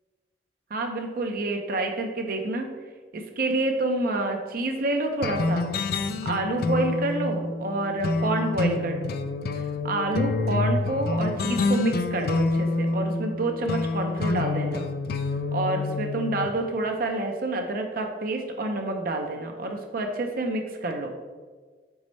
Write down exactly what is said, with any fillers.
हाँ, बिल्कुल, ये ट्राई करके देखना। इसके लिए तुम अ, चीज़ ले लो थोड़ा-सा, आलू बॉयल कर लो और कॉर्न बॉयल कर लो। आलू, कॉर्न को और चीज़ को मिक्स कर लो अच्छे से और उसमें दो चम्मच कॉर्नफ्लोर डाल देना और उसमें तुम डाल दो थोड़ा-सा लहसुन, अदरक का पेस्ट और नमक डाल देना और उसको अच्छे से मिक्स कर लो।